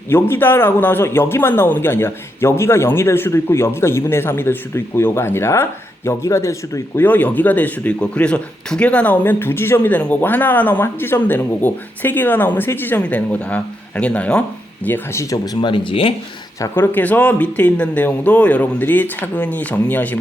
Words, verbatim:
여기다 라고 나와서 여기만 나오는 게 아니라 여기가 영이 될 수도 있고 여기가 이분의 삼이 될 수도 있고요가 아니라 여기가 될 수도 있고요. 여기가 될 수도 있고. 그래서 두 개가 나오면 두 지점이 되는 거고 하나가 나오면 한 지점 되는 거고 세 개가 나오면 세 지점이 되는 거다. 알겠나요? 이해 가시죠? 무슨 말인지. 자, 그렇게 해서 밑에 있는 내용도 여러분들이 차근히 정리하시면